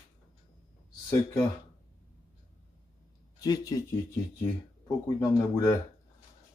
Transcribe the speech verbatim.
seka ti, ti, ti, ti, ti. Pokud nám nebude